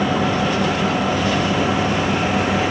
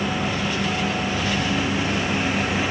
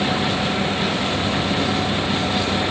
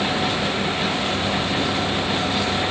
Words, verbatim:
(no speech)